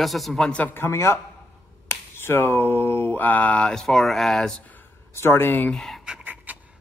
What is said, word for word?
We also have some fun stuff coming up. So uh, as far as starting